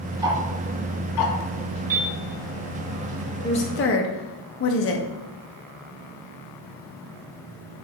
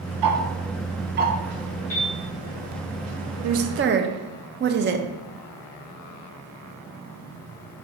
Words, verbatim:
There's a third. What is it?